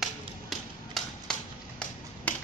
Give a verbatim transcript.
(no speech)